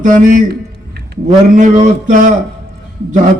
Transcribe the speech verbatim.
वर्ण व्यवस्था जात